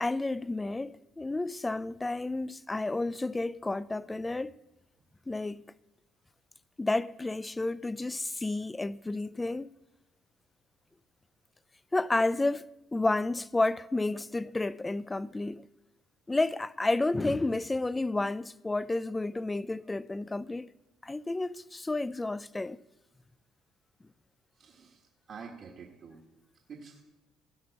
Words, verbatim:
I'll admit, you know, sometimes I also get caught up in it. Like that pressure to just see everything. You know, as if one spot makes the trip incomplete. Like, I I don't think missing only one spot is going to make the trip incomplete. I think it's so exhausting. I get it too. It's